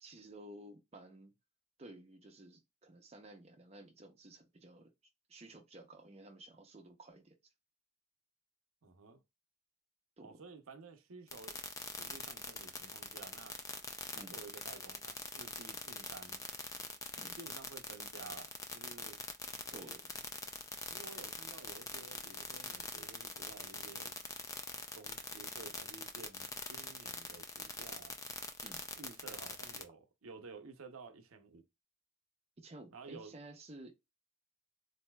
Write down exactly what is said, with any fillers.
其实都蛮对于就是可能三奈米啊、两奈米这种制程比较需求比较高，因为他们想要速度快一点。嗯哼，哦，所以反正需求持续上升的情况下，那作为一个代工厂，势必订单基本上会增加了，就是对。因为我有看到有一些，比如说美国就是国外的一些公司对台积电今年的股价预测好像有有的有预测到一千五，一千五，然后有现在是